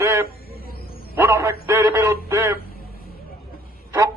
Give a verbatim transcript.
মুনাফিকদের বিরুদ্ধে